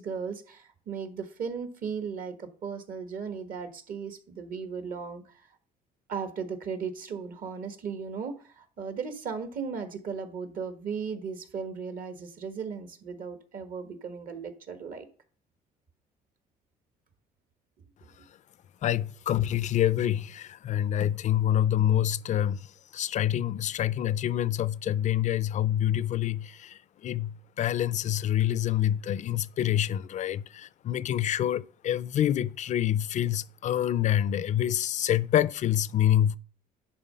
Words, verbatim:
girls make the film feel like a personal journey that stays with the viewer long after the credits roll. Honestly, you know, uh, there is something magical about the way this film realizes resilience without ever becoming a lecture like. I completely agree, and I think one of the most uh, striking striking achievements of Chak De India is how beautifully it balances realism with the inspiration, right? Making sure every victory feels earned and every setback feels meaningful.